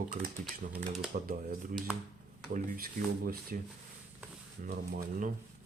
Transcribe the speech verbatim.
Критичного не випадає, друзі, по Львівській області. Нормально.